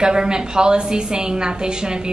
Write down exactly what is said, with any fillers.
government policy saying that they shouldn't be